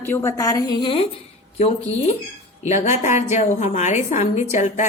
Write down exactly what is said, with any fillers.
क्यों बता रहे हैं? क्योंकि लगातार जब हमारे सामने चलता